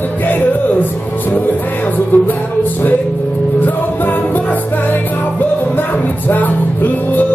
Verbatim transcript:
Gators, showing hands with the rattlesnake. Drove my Mustang off of a mountain top.